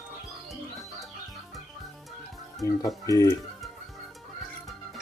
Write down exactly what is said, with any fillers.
หนึ่งทัพพี